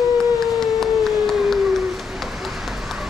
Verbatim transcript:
(no speech)